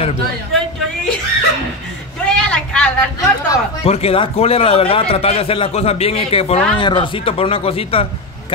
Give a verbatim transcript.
Yo, yo, yo llegué a la, al cuarto. Porque da cólera, la verdad, tratar de hacer las cosas bien y que por un errorcito, por una cosita.